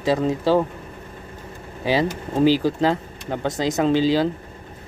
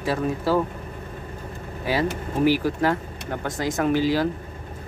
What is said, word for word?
nito. Ayan, umikot na. Lampas na isang milyon.